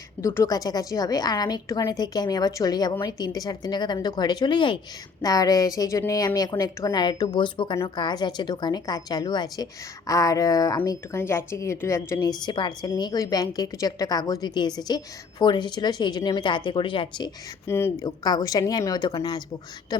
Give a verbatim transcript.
দুটো কাছাকাছি হবে। আর আমি একটুখানি থেকে আমি আবার চলে যাব, মানে তিনটে সাড়ে তিনটে নাগাদ আমি তো ঘরে চলে যাই। আর সেই জন্যে আমি এখন একটুখানি আর একটু বসবো, কেন কাজ আছে দোকানে, কাজ চালু আছে। আর আমি একটুখানি যাচ্ছি, যেহেতু একজন এসছে পার্সেল নিয়ে, ওই ব্যাংকের কিছু একটা কাগজ দিতে এসেছে, ফোন এসেছিলো, সেই জন্য আমি তাড়াতাড়ি করে যাচ্ছি, কাগজটা নিয়ে আমি ওই দোকানে আসবো। তো